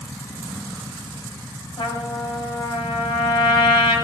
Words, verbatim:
(no speech)